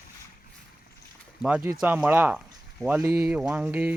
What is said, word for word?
भाजीचा मळा, वाली, वांगी,